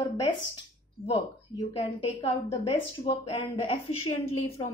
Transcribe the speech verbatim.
best work. You can take out the best work and efficiently from